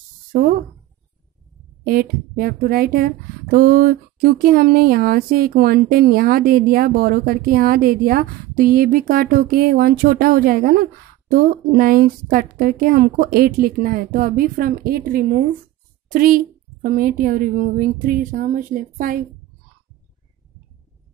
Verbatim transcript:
So eight we have to right here. तो क्योंकि हमने यहाँ से एक वन टेन यहाँ दे दिया, बोरो करके यहाँ दे दिया, तो ये भी कट होके वन छोटा हो जाएगा ना, तो नाइन कट करके हमको एट लिखना है। तो अभी from eight remove three, from eight you are removing three, so how much left five.